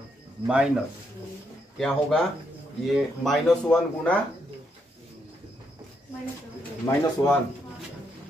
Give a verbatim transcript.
minus क्या होगा, ये माइनस वन गुना माइनस वन